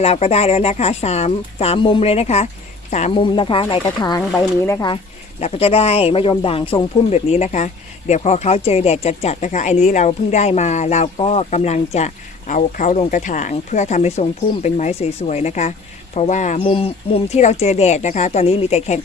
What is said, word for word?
เราก็ได้แล้วนะคะสามสามมุมเลยนะคะสามมุมนะคะในกระถางใบนี้นะคะเราก็จะได้มะยมด่างทรงพุ่มแบบนี้นะคะเดี๋ยวพอเขาเจอแดดจัดๆนะคะอันนี้เราเพิ่งได้มาเราก็กำลังจะเอาเขาลงกระถางเพื่อทำเป็นทรงพุ่มเป็นไม้สวยๆนะคะเพราะว่ามุมมุมที่เราเจอแดดนะคะตอนนี้มีแต่แคน